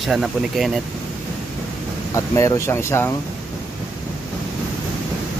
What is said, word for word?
Siya na po ni Kenneth at mayroon siyang isang